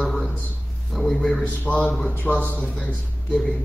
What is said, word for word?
deliverance, and we may respond with trust and thanksgiving